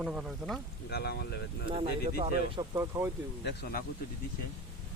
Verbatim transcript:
কোনো কথা হইতো না গালা আমার লেবেত না না এটা তো আরো এক সপ্তাহ খাওয়াইতে দেখছো না কত দিছে